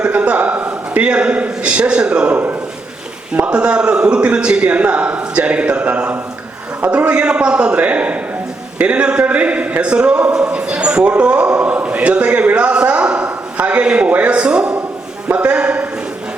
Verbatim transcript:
T N Seshan ರವರು ಮತದಾರರ ಗುರುತಿನ ಚೀಟಿಯನ್ನ ಜಾರಿಗೆ ತರ್ತಾರ. ಅದ್ರೊಳಗೆ ಏನಪ್ಪಾ ಅಂತಂದ್ರೆ ಏನೇನಿರುತ್ತೆ ಹೇಳ್ರಿ, ಹೆಸರು, ಫೋಟೋ ಜೊತೆಗೆ ವಿಳಾಸ, ಹಾಗೆ ನಿಮ್ಮ ವಯಸ್ಸು, ಮತ್ತೆ